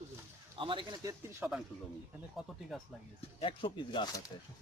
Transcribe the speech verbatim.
আমার এখানে তেত্রিশ শতাংশ জমি। এখানে কতটি গাছ লাগিয়েছে? একশো পিস গাছ আছে।